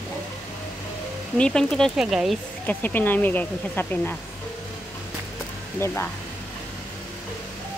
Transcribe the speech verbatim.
Inipan ko to siya guys kasi pinamigay ko siya sa Pinas. Diba?